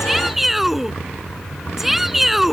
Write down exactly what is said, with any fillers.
Damn you! Damn you!